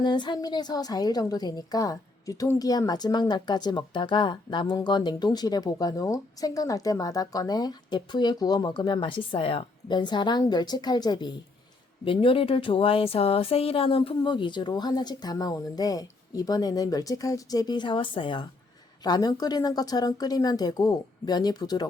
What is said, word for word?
는 삼 일에서 사 일 정도 되니까 유통기한 마지막 날까지 먹다가 남은 건 냉동실에 보관 후 생각날 때마다 꺼내 에프에 구워 먹으면 맛있어요. 면사랑 멸치칼제비. 면 요리를 좋아해서 세일하는 품목 위주로 하나씩 담아오는데 이번에는 멸치칼제비 사왔어요. 라면 끓이는 것처럼 끓이면 되고 면이 부드럽고